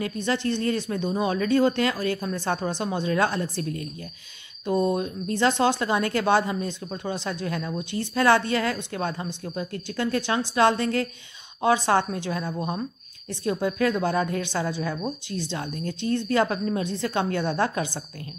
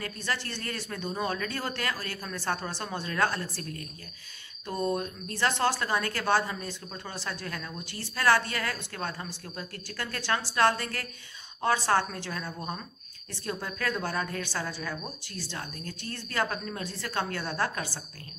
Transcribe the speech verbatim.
Pizza चीज़ ली है जिसमें दोनों ऑलरेडी होते हैं और एक हमने साथ थोड़ा सा मोज़रेला अलग से भी ले लिया है। तो पिज़्ज़ा सॉस लगाने के बाद हमने इसके ऊपर थोड़ा सा जो है ना वो चीज़ फैला दिया है। उसके बाद हम इसके ऊपर चिकन के चंक्स डाल देंगे और साथ में जो है ना वो हम इसके ऊपर फिर दोबारा ढेर सारा जो है वो चीज़ डाल देंगे। चीज़ भी आप अपनी मर्ज़ी से कम या ज़्यादा कर सकते हैं।